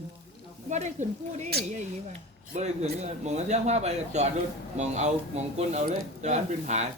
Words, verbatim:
ว่าได้ขึ้นผู้ดิใหญ่ยี่ป่ะบ่ได้ขึ้นมองเที่ยวผ้าไปจอดรถมองเอามองก้นเอาเลยจอดเป็นผา